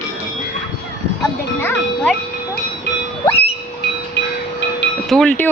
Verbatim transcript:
अब देखना बट तू उल्टी